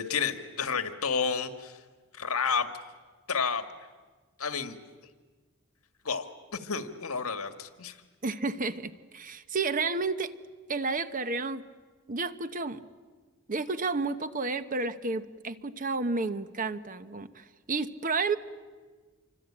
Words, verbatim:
Tiene reggaetón, rap, trap. I mean, wow, una obra de arte. Sí, realmente Eladio Carrión, yo escucho, he escuchado muy poco de él, pero las que he escuchado me encantan. como- Y probablemente